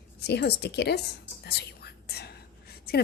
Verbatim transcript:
See how sticky it is? That's what you want. It's gonna